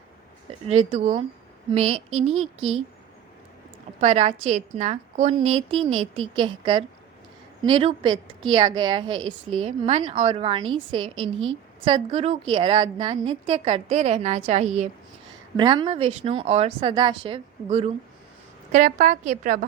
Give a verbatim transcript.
ऋतुओं में इन्हीं की पराचेतना को नेति नेति कहकर निरूपित किया गया है। इसलिए मन और वाणी से इन्हीं सद्गुरु की आराधना नित्य करते रहना चाहिए। ब्रह्म, विष्णु और सदाशिव गुरु कृपा के प्रभाव